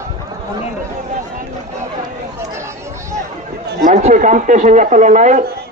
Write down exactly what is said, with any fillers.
మంచి కాంపిటీషన్ జతలు ఉన్నాయి.